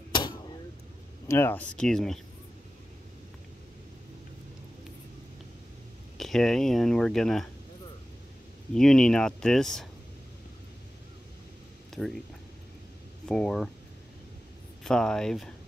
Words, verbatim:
Oh, excuse me. Okay, and we're gonna uni knot this. Three, four, five,